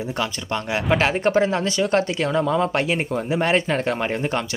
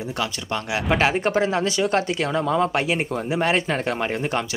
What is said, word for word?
வந்து காமிச்சிருப்பாங்க. பட் அதுக்கப்புறம் தான் வந்து சிவகார்த்திகேயனோட மாமா பையனுக்கு வந்து மேரேஜ் நடக்கிற மாதிரி வந்து காமிச்சிருப்பாங்க.